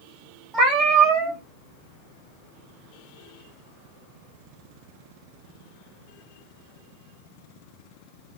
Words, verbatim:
(no speech)